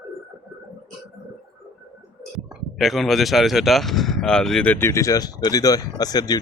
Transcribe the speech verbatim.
এখন বাজে সাড়ে ছয়টা আর হৃদয়ের ডিউটি শেষ। হৃদয় আজকের ডিউটি